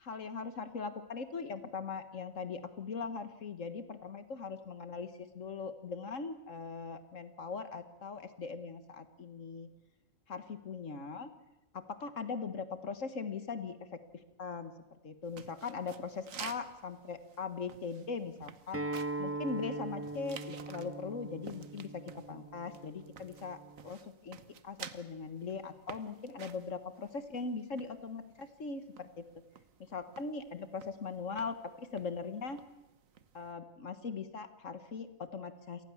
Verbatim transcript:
hal yang harus Harvey lakukan itu yang pertama yang tadi aku bilang Harvey. Jadi pertama itu harus menganalisis dulu dengan uh, manpower atau S D M yang saat ini Harvey punya, apakah ada beberapa proses yang bisa diefektifkan seperti itu. Misalkan ada proses A sampai A, B, C, D misalkan. Mungkin B sama C tidak terlalu perlu, jadi mungkin bisa kita pangkas. Jadi kita bisa langsung isi A sampai dengan D, atau mungkin ada beberapa proses yang bisa diotomatisasi seperti itu. Misalkan nih ada proses manual, tapi sebenarnya uh, masih bisa Harvey otomatisasi.